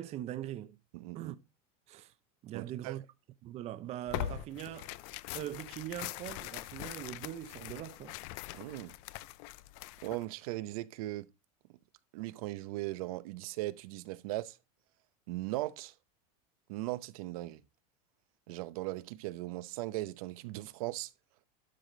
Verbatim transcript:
c'est une dinguerie. Mm, mm. Il y a En des tout cas, grands joueurs qui sortent de là. Bah, Rafinha, euh, Vitinha, je crois. Rafinha, les deux, ils sortent de là, quoi. mm. Ouais, mon petit frère, il disait que lui, quand il jouait genre en U dix-sept, U dix-neuf N A S, Nantes, Nantes, c'était une dinguerie. Genre, dans leur équipe, il y avait au moins cinq gars, ils étaient en équipe de France.